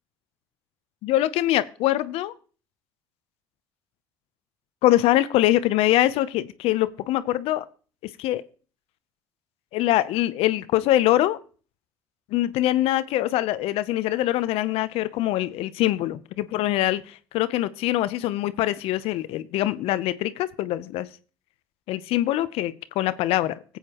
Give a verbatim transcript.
Yo lo que me acuerdo, cuando estaba en el colegio, que yo me veía eso, que, que lo poco me acuerdo, es que el, la- el, el coso del oro no tenía nada que ver, o sea, la- eh, las iniciales del oro no tenían nada que ver como el, el símbolo, porque por lo general creo que en Oxino o así son muy parecidos, el, el, digamos, las letricas, pues las, las, el símbolo que, que con la palabra.